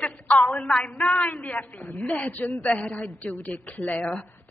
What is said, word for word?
It's all in my mind, Effie. Imagine that, I do declare.